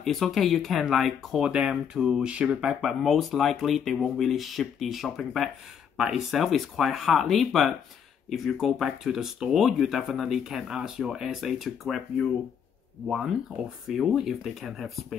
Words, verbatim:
it's okay, you can like call them to ship it back, but most likely they won't really ship the shopping bag by itself. It's quite hardly, but if you go back to the store, you definitely can ask your S A to grab you one or few if they can have space.